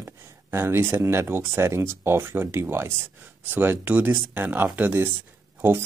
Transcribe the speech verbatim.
and reset network settings of your device. So guys, do this, and after this, hopefully